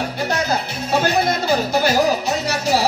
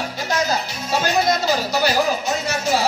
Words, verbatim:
यता यता तपाईँ पनि जानु पर्यो तपाईँ हो